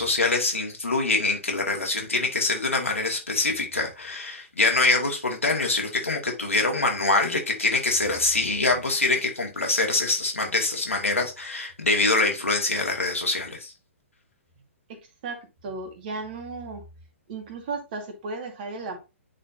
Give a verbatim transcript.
sociales influyen en que la relación tiene que ser de una manera específica. Ya no hay algo espontáneo, sino que como que tuviera un manual de que tiene que ser así y ambos tienen que complacerse estas man- de estas maneras debido a la influencia de las redes sociales. Exacto, ya no, incluso hasta se puede dejar el